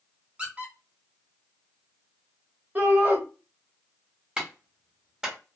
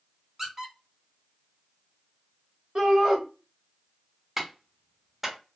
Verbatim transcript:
(no speech)